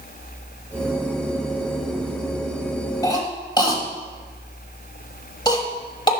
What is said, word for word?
(no speech)